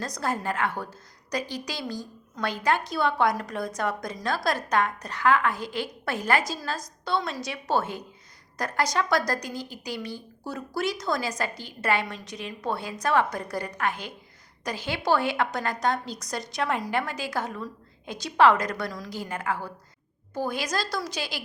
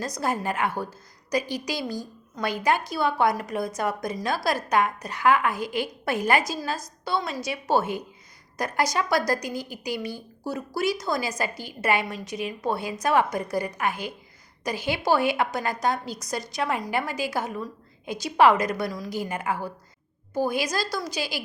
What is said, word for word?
घालणार आहोत. तर इथे मी मैदा किंवा कॉर्नफ्लॉवरचा वापर न करता तर हा आहे एक पहिला जिन्नस, तो म्हणजे पोहे. तर अशा पद्धतीने इथे मी कुरकुरीत होण्यासाठी ड्राय मंचुरियन पोह्यांचा वापर करत आहे. तर हे पोहे आपण आता मिक्सरच्या भांड्यामध्ये घालून याची पावडर बनवून घेणार आहोत. पोहे जर तुमचे एक